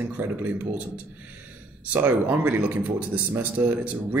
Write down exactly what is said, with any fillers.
incredibly important. So I'm really looking forward to this semester. It's a really